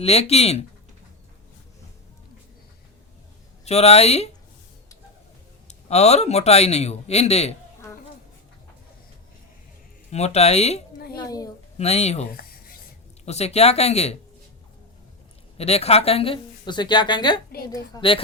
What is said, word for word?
लेकिन चौड़ाई और मोटाई नहीं हो। इंदे मोटाई नहीं हो, नहीं हो उसे क्या कहेंगे? रेखा कहेंगे। उसे क्या कहेंगे? रेखा।